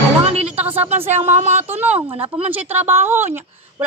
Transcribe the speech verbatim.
Kailangan dili ta kasapan sa iyang mama ato no. Nga napaman siya trabaho niya.